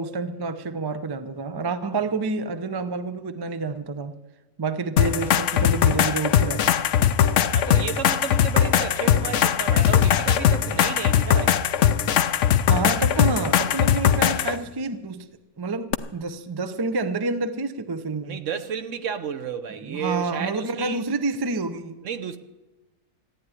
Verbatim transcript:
उस टाइम जितना अक्षय कुमार को जानता था, रामपाल को भी, अर्जुन रामपाल को भी कोई इतना नहीं जानता था। बाकी रितेश देशमुख को भी मेरे भी दोस्त रहे। तो ये सब मतलब इससे बड़ी तो अक्षय कुमार जितना बड़ा था, वो इसी का भी तो नहीं नहीं था। हाँ तब था ना, अब तो लगता है शायद उसकी दूसरी मतलब दस दस फिल्म के अंदर ही अंदर थी इसकी कोई फिल्म नहीं। दस फिल्म भी क्या बोल रहे हो भाई, ये हाँ, शायद मतलब उसकी दूसरी तीसरी होगी नहीं।